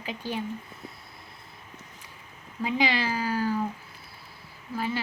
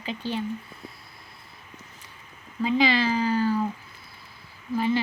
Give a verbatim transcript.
กระเทียมมะนาวมะน